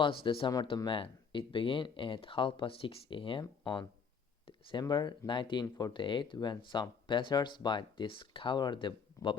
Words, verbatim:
was the summer to man. It began at half past six a m on December nineteen forty-eight when some passers-by discovered the